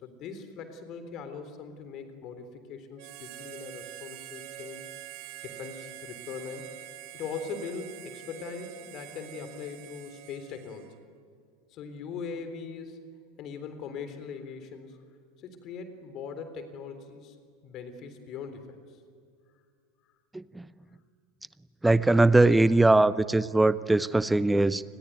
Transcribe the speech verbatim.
So this flexibility allows them to make modifications quickly in a response to change defense requirement. It also builds expertise that can be applied to space technology. So U A Vs and even commercial aviations. So it's create broader technologies benefits beyond defense. Like another area which is worth discussing is